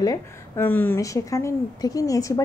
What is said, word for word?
সেখানে থেকেই নিয়েছি।